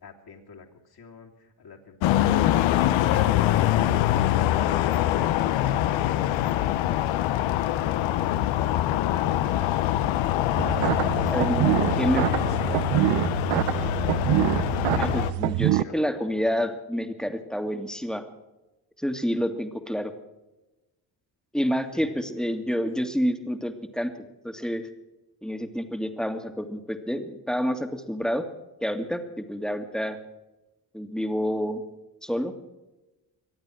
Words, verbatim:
atento a la cocción, a la temperatura. Yo sé que la comida mexicana está buenísima, eso sí lo tengo claro. Y más que pues eh, yo, yo sí disfruto el picante, entonces en ese tiempo ya estábamos, acostum- pues, ya estaba más acostumbrado que ahorita, porque pues ya ahorita pues, vivo solo,